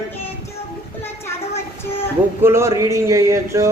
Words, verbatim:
బుక్కులో రీడింగ్ చేయొచ్చు.